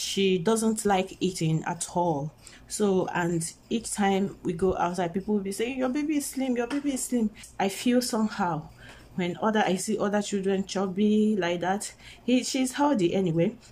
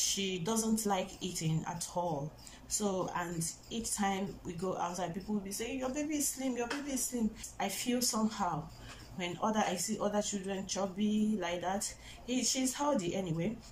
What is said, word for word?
she doesn't like eating at all. So, and each time we go outside, people will be saying, your baby is slim, your baby is slim. I feel somehow when other I see other children chubby like that. He she's healthy anyway,